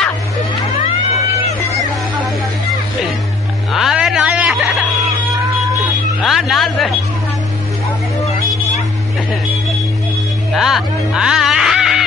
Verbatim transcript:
A ver, a ver. Ah, nada. Ah, ah.